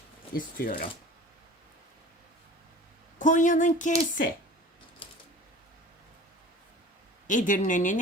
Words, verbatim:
istiyorum. Konya'nın K'si. Edirne'nin